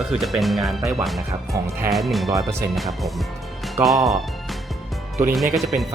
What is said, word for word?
ก็คือจะเป็นงานไต้หวันนะครับของแท้ หนึ่งร้อยเปอร์เซ็นต์ นะครับผมก็ตัวนี้เนี่ยก็จะเป็น